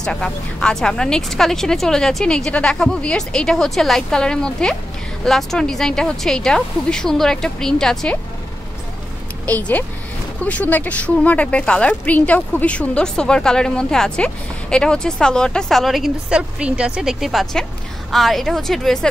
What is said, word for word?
টাকা। আচ্ছা আমরা নেক্সট কালেকশনে চলে যাচ্ছি। নেক্সট যেটা দেখাবো ভিউয়ার্স, এইটা হচ্ছে লাইট কালারের মধ্যে লাস্ট ওয়ান ডিজাইনটা হচ্ছে এইটা, খুবই সুন্দর একটা প্রিন্ট আছে, এই যে খুবই সুন্দর একটা সুরমা টাইপের কালার, প্রিন্টটাও খুবই সুন্দর সোভার কালারের মধ্যে আছে। এটা হচ্ছে সালোয়ারটা, সালোয়ারে কিন্তু সেলফ প্রিন্ট আছে দেখতে পাচ্ছেন। আর এটা হচ্ছে ড্রেসের